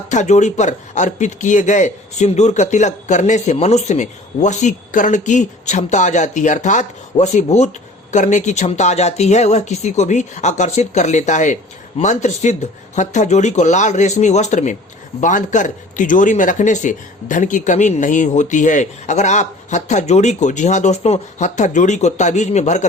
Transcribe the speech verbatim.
माथा जोड़ी पर अर्पित किए गए सिंदूर का तिलक करने से मनुष्य में वशीकरण की क्षमता आ जाती है, अर्थात वशीभूत करने की क्षमता आ जाती है, वह किसी को भी आकर्षित कर लेता है। मंत्र सिद्ध हत्था जोड़ी को लाल रेशमी वस्त्र में बांधकर तिजोरी में रखने से धन की कमी नहीं होती है। अगर आप हत्था जोड़ी को, जी हाँ दोस्तों, हत्था जोड़ी को ताबीज में भरकर